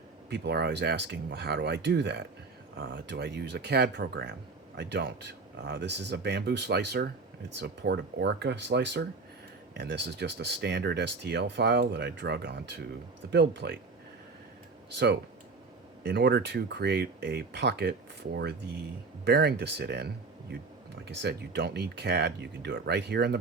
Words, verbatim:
People are always asking, well, how do I do that? Uh, do I use a C A D program? I don't. Uh, this is a Bamboo slicer. It's a port of Orca slicer, and this is just a standard S T L file that I drug onto the build plate. So, in order to create a pocket for the bearing to sit in, you, like I said, you don't need C A D. You can do it right here in the